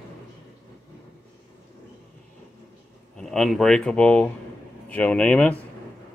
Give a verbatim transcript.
An unbreakable Joe Namath.